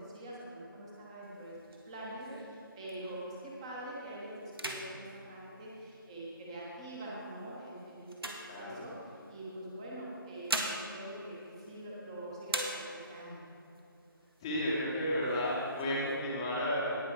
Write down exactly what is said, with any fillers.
decías que no estaba dentro de tus planes, pero pues qué padre que hayas descubierto esa parte eh, creativa, ¿no? En, en este caso, y pues bueno, eh, espero que sí lo, lo sigas practicando. Sí, yo creo que en verdad voy a continuar